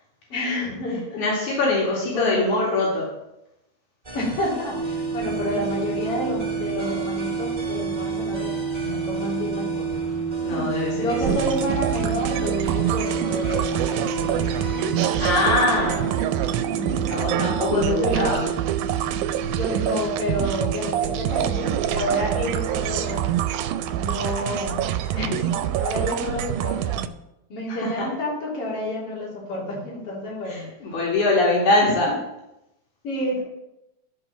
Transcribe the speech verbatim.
Nació con el cosito del Bueno, moho roto. bueno, pero la mayoría de los, de los hermanitos, de los hermanos menores no toman bien las cosas. No, debe ser Yo que eso. soy hermana menor, pero Ah, ahora tampoco te gustaba. yo no, pero ahora me enseñaron tanto que ahora ella no le soporta. Entonces, bueno, Volvió la venganza. sí,